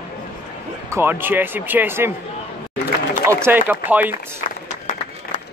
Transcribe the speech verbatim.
Come on, chase him, chase him. I'll take a point.